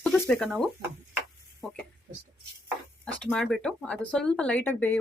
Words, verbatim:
ಕುದಿಸ್ಬೇಕಾ ನಾವು? ಓಕೆ, ಅಷ್ಟು ಮಾಡಿಬಿಟ್ಟು ಅದು ಸ್ವಲ್ಪ ಲೈಟಾಗಿ ಬೇಯ